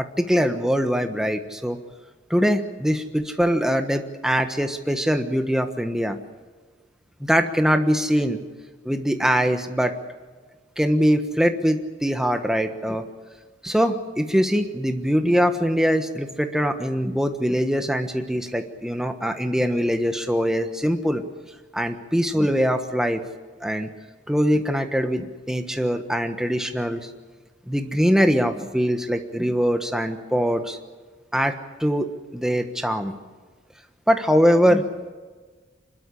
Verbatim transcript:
particular world vibe, right? So today, this spiritual uh, depth adds a special beauty of India that cannot be seen with the eyes, but can be felt with the heart, right? Uh, so if you see, the beauty of India is reflected on- in both villages and cities. Like you know, uh, Indian villages show a simple and peaceful way of life and closely connected with nature and traditionals. The greenery of fields like rivers and ponds add to their charm. But however,